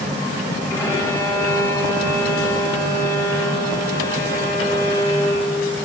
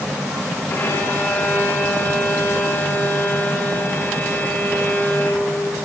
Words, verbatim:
(no speech)